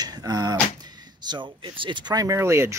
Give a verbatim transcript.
Uh, so it's it's primarily a